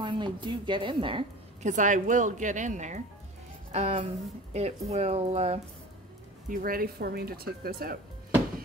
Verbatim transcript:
finally do get in there, because I will get in there, um, it will uh, be ready for me to take this out.